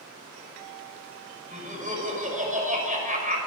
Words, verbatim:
(no speech)